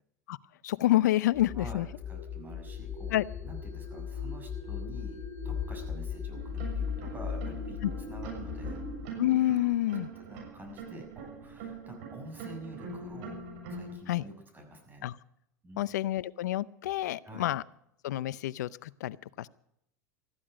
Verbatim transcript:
あ、そこも エーアイ なんですはい、ね。使う時もあるし、こはい。う、なんて言うんですか、その人に特化したメッセージを送るっていうことが、やっぱりリピーはい。トに繋がるので、うーそういっん。たな感じで、こう、だから音声入力を最近はい。はよく使いますね。あ、うん。音声入力によって、はい。まあ、そのメッセージを作ったりとか